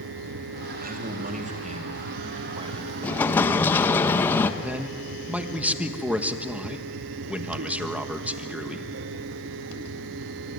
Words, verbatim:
She's no money for him. Then, might we speak for a supply? Went on Mister Roberts eagerly.